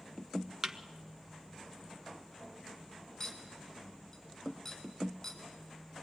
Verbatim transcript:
(no speech)